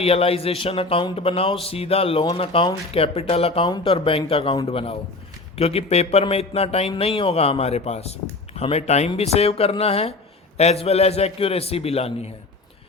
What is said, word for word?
Realisation account बनाओ, सीधा loan account, capital account और बैंक अकाउंट बनाओ, क्योंकि पेपर में इतना टाइम नहीं होगा हमारे पास। हमें टाइम भी सेव करना है एज वेल एज एक्यूरेसी भी लानी है।